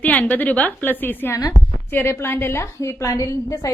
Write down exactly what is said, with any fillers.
അൻപത് രൂപ plus C C ആണ്. ചെറിയ പ്ലാന്റ് അല്ല. ഈ പ്ലാന്റിന്റെ സൈസ്